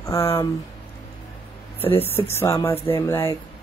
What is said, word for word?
um for this six farmers them, like